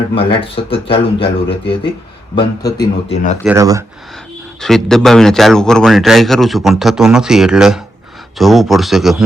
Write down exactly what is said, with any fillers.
માં લાઈટ સતત ચાલુ ચાલુ રહેતી હતી, બંધ થતી નહોતી. ને અત્યારે હવે સ્વિચ દબાવીને ચાલુ કરવાની ટ્રાય કરું છું પણ થતું નથી, એટલે જોવું પડશે કે હું